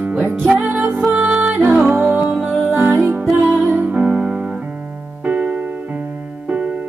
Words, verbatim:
Where can I find a woman like that?